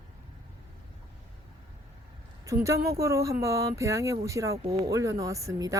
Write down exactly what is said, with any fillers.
종자목으로 한번 배양해 보시라고 올려 놓았습니다.